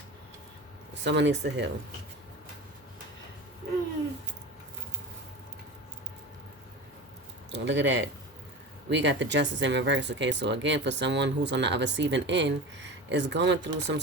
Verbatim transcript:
Someone needs to heal. Mm. Oh, look at that. We got the justice in reverse. Okay, so again, for someone who's on the receiving end, is going through some